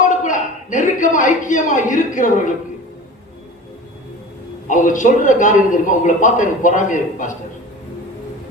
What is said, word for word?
நெருக்கமா ஐக்கியமா இருக்கிறவர்களுக்கு அவங்க சொல்ற காரியம் தெரியுமா? உங்களை பார்த்தா எனக்கு பொறாமையா இருக்கு பாஸ்டர்.